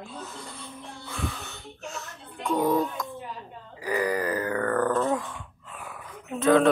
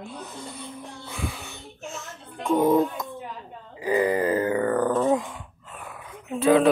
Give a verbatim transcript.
Cook.